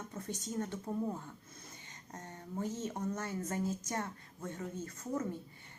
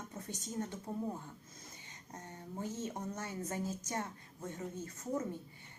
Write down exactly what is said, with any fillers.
професійна допомога. Мої онлайн-заняття в ігровій формі